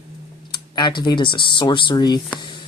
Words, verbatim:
Activate is a sorcery.